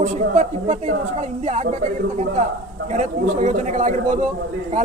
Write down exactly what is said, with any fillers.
ಇಪ್ಪತ್ತು ಇಪ್ಪತ್ತೈದು ವರ್ಷಗಳ ಹಿಂದೆ ಆಗಬೇಕಾಗಿರ್ತಕ್ಕಂಥ ಕೆರೆತ್ ಯೋಜನೆಗಳಾಗಿರ್ಬೋದು.